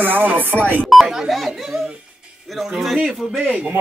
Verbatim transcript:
on a flight. It don't even hit for big.